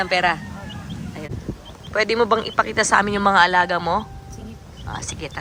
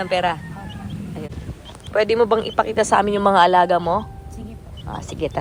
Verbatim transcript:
Ang pera? Ayun. Pwede mo bang ipakita sa amin yung mga alaga mo? Sige. Ah, sige.